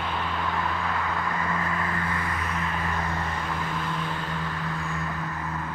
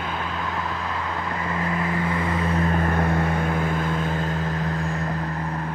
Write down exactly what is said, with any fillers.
(no speech)